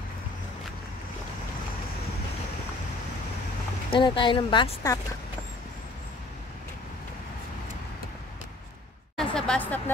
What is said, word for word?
Na tayo ng bus stop. Nasa bus stop na